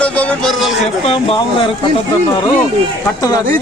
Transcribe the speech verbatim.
చెప్పాం బాబు గారు కట్టద్దన్నారు కట్టదని